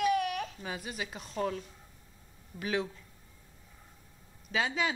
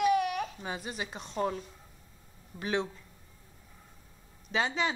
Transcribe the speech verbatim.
מה זה? זה כחול. בלו. דן דן.